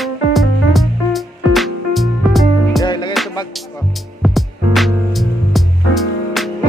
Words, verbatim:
Okay, lagay sa bag. Oh.